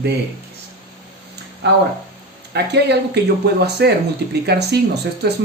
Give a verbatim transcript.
de x. Ahora, aquí hay algo que yo puedo hacer, multiplicar signos. Esto es